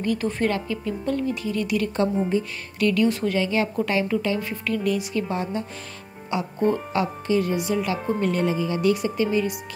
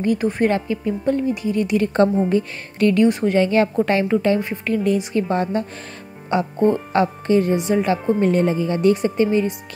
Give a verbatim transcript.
तो फिर आपके पिंपल भी धीरे धीरे कम होंगे, रिड्यूस हो जाएंगे। आपको time to time fifteen days के बाद ना आपको आपके रिजल्ट आपको मिलने लगेगा। देख सकते हैं मेरी